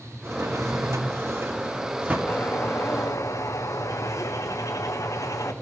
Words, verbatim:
(no speech)